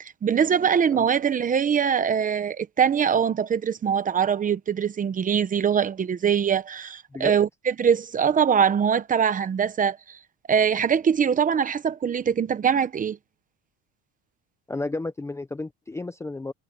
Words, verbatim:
بالنسبة بقى للمواد اللي هي آه، التانية، او انت بتدرس مواد عربي وبتدرس انجليزي، لغة انجليزية، آه، بجد. وبتدرس اه طبعا مواد تبع هندسة، آه، حاجات كتير. وطبعا على حسب كليتك، انت في جامعة ايه؟ انا جامعه المنيا. طب انت ايه مثلا المواد